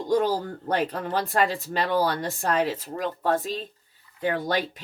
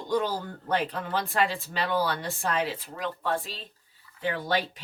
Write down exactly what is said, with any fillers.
little, like on one side it's metal, on this side it's real fuzzy. They're light pink.